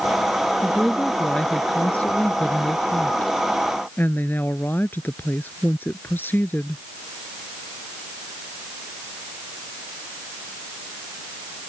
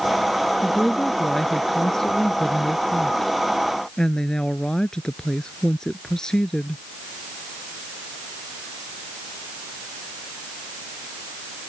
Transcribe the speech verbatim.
The Goldberg Light had constantly hidden their tracks, and they now arrived at the place whence it proceeded.